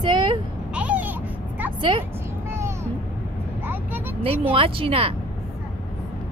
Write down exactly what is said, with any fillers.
Sue? Hey, stop Sue? touching me. I'm gonna Need more, Gina.